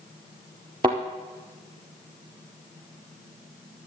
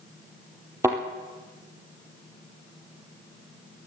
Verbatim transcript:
(no speech)